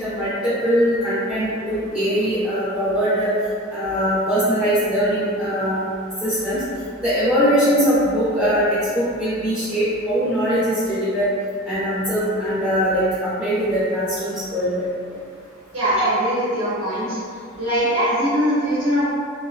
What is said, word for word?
the multiple content to A I uh, powered uh, personalized learning uh, systems. The evaluations of book uh, textbook will be shape how knowledge is delivered and observed and uh, like applied in the classrooms worldwide. Yeah, I agree with your points. Like, as you know, the future of